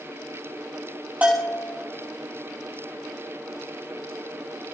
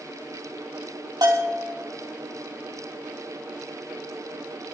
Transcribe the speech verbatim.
(no speech)